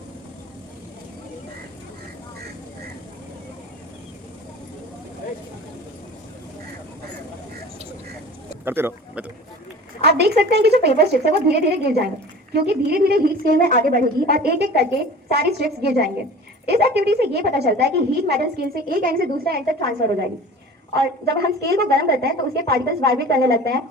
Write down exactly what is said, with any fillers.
करते रहो। मैं तो आप देख सकते हैं कि जो पेपर स्ट्रिप्स है वो धीरे धीरे गिर जाएंगे, क्योंकि धीरे धीरे हीट स्केल में आगे बढ़ेगी और एक एक करके सारी स्ट्रिप्स गिर जाएंगे। इस एक्टिविटी से ये पता चलता है कि हीट मेटल स्केल से एक एंड से दूसरे एंड तक ट्रांसफर हो जाएगी, और जब हम स्केल को गर्म करते हैं तो उसके पार्टिकल्स वाइब्रेट करने लगते हैं